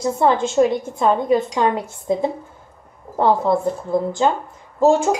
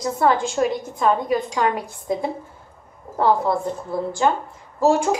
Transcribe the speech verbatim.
Sadece şöyle iki tane göstermek istedim. Daha fazla kullanacağım. Bu çok